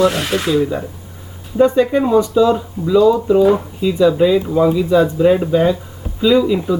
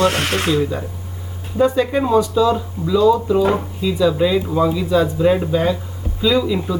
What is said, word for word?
ಅಂತ ಕೇಳಿದ್ದಾರೆ. The second monster blew through his bread. Wangiza's bread bag flew into